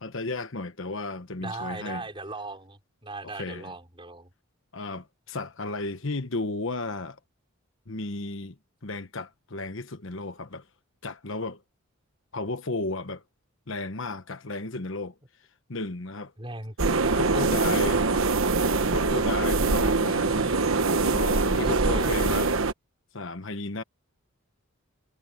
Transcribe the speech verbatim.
อาจจะยากหน่อยแต่ว่าจะมีได้ช้อยให้ได้เดี๋ยวลองได้โอเคได้เดี๋ยวลองเดี๋ยวลองอ่าสัตว์อะไรที่ดูว่ามีแรงกัดแรงที่สุดในโลกครับแบบกัดแล้วแบบ powerful อ่ะแบบแรงมากกัดแรงที่สุดในโลกหนึ่งนะครับแรงไดโคโคไดสองฮิปโปแคมปัสสามไฮยีน่า